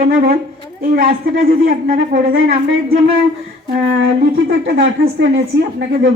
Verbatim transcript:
জানাবেন এই রাস্তাটা যদি আপনারা করে দেন। আমরা এর জন্য লিখিত একটা দরখাস্ত এনেছি, আপনাকে দেব।